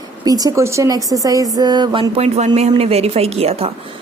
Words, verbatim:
पीछे question exercise one point one में हमने वेरीफाई किया था,